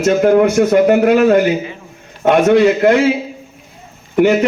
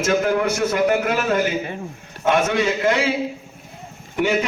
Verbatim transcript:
पंच्याहत्तर वर्ष स्वातंत्र्याला झाली, आजही एकाही नेत्या